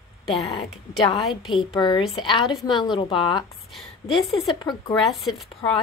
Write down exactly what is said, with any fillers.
bag dyed papers out of my little box. This is a progressive project.